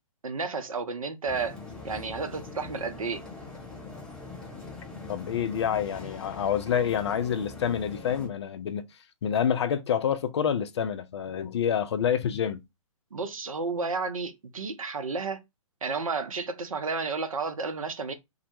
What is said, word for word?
بالنفس أو بإن أنت يعني هتقدر تستحمل قد إيه. طب ايه دي ع- يعني ع- عاوز لها ايه؟ انا عايز الاستامينا دي، فاهم؟ انا بن- من اهم الحاجات تعتبر في الكوره الاستامينا، فدي اخد لها ايه في الجيم؟ بص هو يعني دي حلها، يعني هما مش أنت بتسمع دايما يقول لك عضلة القلب ملهاش تمرين.